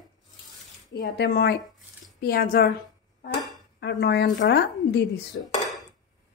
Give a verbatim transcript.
ইয়াতে মই পিঁয়াজৰ পাত আৰু নয়নতৰা দি দিছোঁ